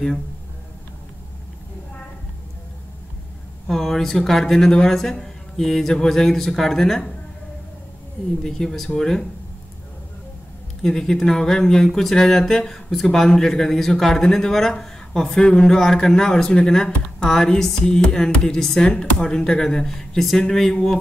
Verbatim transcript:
और इसको काट देना दोबारा से। ये जब हो जाएंगे तो इसे काट देना। ये देखिए बस हो रहे, ये देखिए इतना हो गया। ये कुछ रह जाते हैं उसके बाद में डिलीट कर देंगे। इसको काट देना दोबारा और फिर विंडो आर करना और इसमें लिखना R E C N T recent और इंटर कर देना। रिसेंट में वो